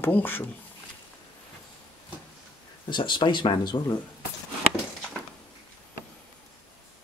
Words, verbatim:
Bonsham. There's that spaceman as well, look.